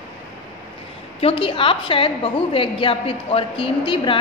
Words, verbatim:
क्योंकि आप शायद बहुविज्ञापित और कीमती ब्रांड